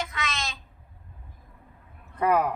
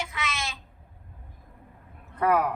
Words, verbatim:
ใครก็